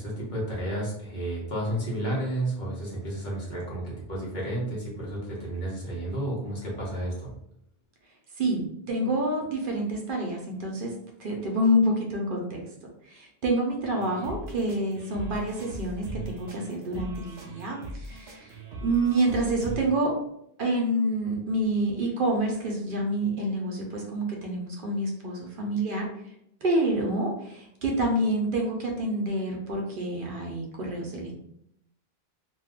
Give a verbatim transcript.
ese tipo de tareas, eh, ¿todas son similares o a veces empiezas a mezclar como que tipos diferentes y por eso te terminas distrayendo o cómo es que pasa esto? Sí, tengo diferentes tareas, entonces te, te pongo un poquito en contexto. Tengo mi trabajo, que son varias sesiones que tengo que hacer durante el día. Mientras eso tengo en mi e-commerce, que es ya mi, el negocio pues como que tenemos con mi esposo familiar, pero que también tengo que atender porque hay correos electrónicos